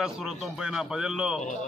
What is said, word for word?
సురత్వం పైన ప్రజల్లో